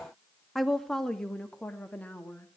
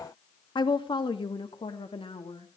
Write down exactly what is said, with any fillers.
I will follow you in a quarter of an hour.